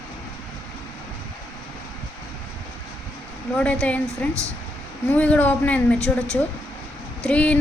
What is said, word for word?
Load అయితే అయింది friends. Movie కూడా ఓపెన్ అయింది, మీరు చూడొచ్చు. త్రీ